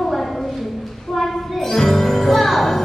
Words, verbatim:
What's this? Whoa!